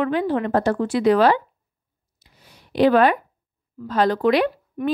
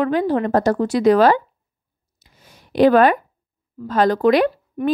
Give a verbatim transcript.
করবেন ধনেপাতা কুচি দেওয়ার। এবার ভালো করে